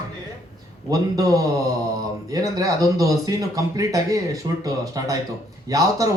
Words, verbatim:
ಒಂದು ಏನಂದ್ರೆ ಅದೊಂದು ಸೀನ್ ಕಂಪ್ಲೀಟ್ ಆಗಿ ಶೂಟ್ ಸ್ಟಾರ್ಟ್ ಆಯ್ತು. ಯಾವ ತರ